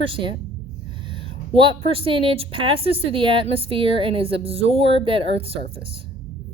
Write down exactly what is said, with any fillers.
percent. What percentage passes through the atmosphere and is absorbed at Earth's surface?